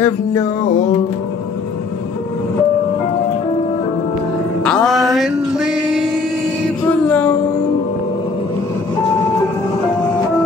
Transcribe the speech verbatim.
have known. I leave alone.